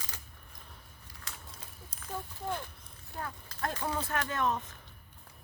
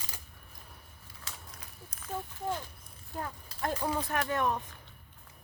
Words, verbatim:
It's so close. Yeah, I almost have it off.